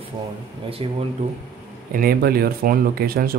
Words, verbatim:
phone. Next you want to enable your phone location. So